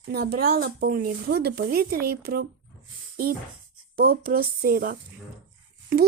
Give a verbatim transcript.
набрала повні груди повітря і, про... і попросила: